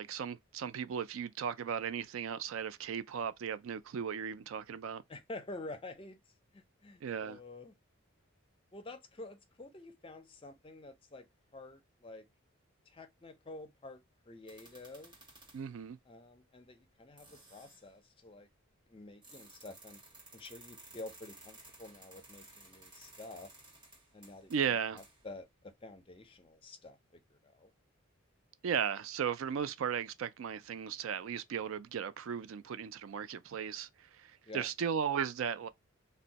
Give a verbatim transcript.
Like some some people, if you talk about anything outside of K-pop, they have no clue what you're even talking about. Right. Yeah. Uh, well, that's cool. It's cool that you found something that's like part like technical, part creative, mm-hmm. um, and that you kind of have the process to like making stuff. And I'm sure you feel pretty comfortable now with making new stuff, and now that you yeah. have the the foundational stuff figured out. Yeah, so for the most part, I expect my things to at least be able to get approved and put into the marketplace. Yeah. There's still always that